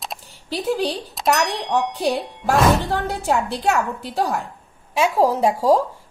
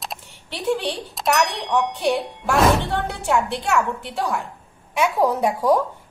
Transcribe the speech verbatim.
পৃথিবী তারই অক্ষের বা মেরুদণ্ডের চারদিকে আবর্তিত হয়। এখন দেখো